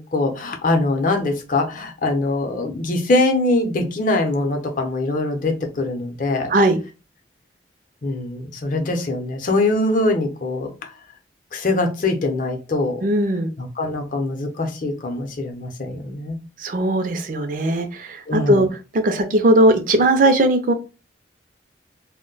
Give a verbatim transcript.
こう、あの、なんですか、あの、犠牲にできないものとかも色々出てくるので。はい。うん、それですよね。そういう風にこう、癖がついてないと、うん。なかなか難しいかもしれませんよね。そうですよね。あと、うん。なんか先ほど一番最初にこう